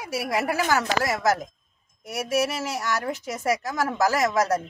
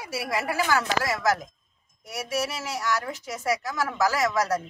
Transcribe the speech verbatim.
దీనికి వెంటనే మనం బలం ఇవ్వాలి. ఏదేనే హార్వెస్ట్ చేశాక మనం బలం ఇవ్వాలి దాన్ని.